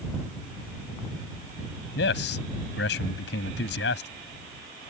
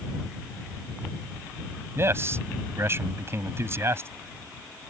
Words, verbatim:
Yes, Gresham became enthusiastic.